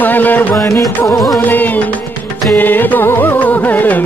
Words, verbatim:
മലർവനി പോലെ ചേതോഹരം